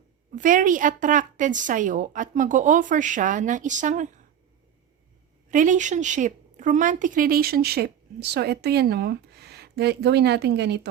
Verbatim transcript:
very attracted sa'yo at mag-o-offer siya ng isang relationship, romantic relationship. So, ito yan, no? Gawin natin ganito.